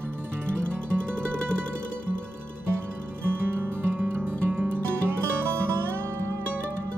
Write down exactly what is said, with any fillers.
(no speech)